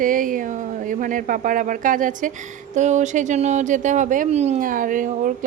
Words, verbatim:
ইভানের পাপার আবার কাজ আছে, তো সেই জন্য যেতে হবে। আর ওর